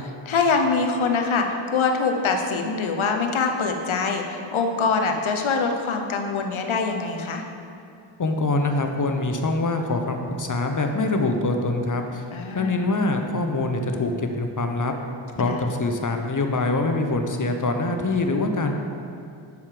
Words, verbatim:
ถ้ายังมีคนนะคะกลัวถูกตัดสินหรือว่าไม่กล้าเปิดใจองค์กรอ่ะจะช่วยลดความกังวลเนี้ยได้ยังไงคะองค์กรนะครับควรมีช่องว่างขอคำปรึกษาแบบไม่ระบุตัวตนครับและเน้นว่าข้อมูลเนี่ยจะถูกเก็บเป็นความลับพร้อมกับสื่อสารนโยบายว่าไม่มีผลเสียต่อหน้าที่หรือว่าการ